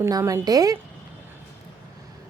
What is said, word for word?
ఉన్నామంటే